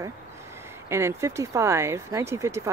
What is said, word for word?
And in fifty-five, nineteen fifty-five,